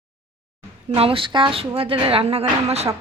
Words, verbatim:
নমস্কার, সুভাদ্রার রান্নাঘরে আমার